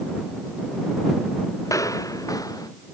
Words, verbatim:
(no speech)